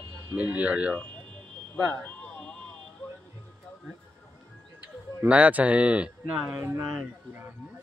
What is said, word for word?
मिल गया बा नया चाहिए ना नया पुराना